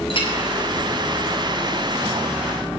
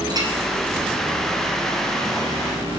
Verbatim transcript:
(no speech)